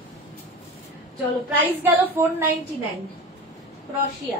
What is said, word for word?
চলো প্রাইস গেল four ninety nine ক্রোশিয়া।